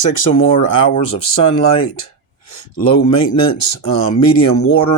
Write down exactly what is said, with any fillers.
six or more hours of sunlight, low maintenance, uh, medium watering.